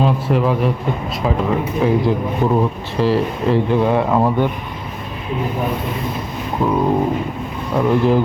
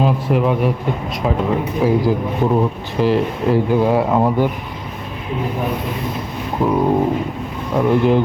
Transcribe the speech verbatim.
হচ্ছে বাজে হচ্ছে ছয়টা। এই যে গরু হচ্ছে এই জায়গায় আমাদের গরু, আর ওই যে